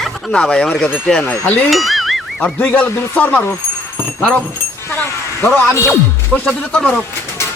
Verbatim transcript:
না ভাই আমার কাছে টিয়া নাই খালি আর দুই গালে তুমি চর মারো মারো ধরো আমি পয়সা দিলে তোর মারো